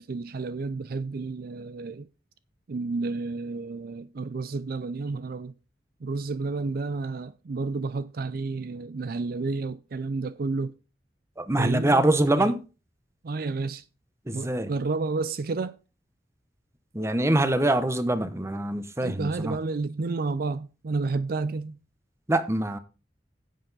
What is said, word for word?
في الحلويات بحب ال- ال- الرز بلبن، يا نهار أبيض. الرز بلبن ده برضو بحط عليه مهلبية والكلام ده كله. مهلبية على فاهمني؟ الرز بلبن؟ اه يا باشا. ازاي؟ جربها بس كده. يعني ايه مهلبية على الرز بلبن؟ ما انا مش فاهم عادي بصراحة. بعمل الاتنين مع بعض، انا بحبها كده. لا، ما